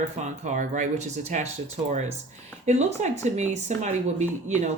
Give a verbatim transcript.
Hierophant card, right, which is attached to Taurus. It looks like to me somebody would be, you know,